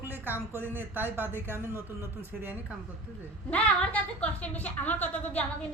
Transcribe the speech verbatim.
কাম করি না তাই বাদে কি আমি নতুন নতুন সিরিয়ানি কাম করতে যাই না আমার কাছে কষ্টের বিষয় আমার কথা যদি আমাকে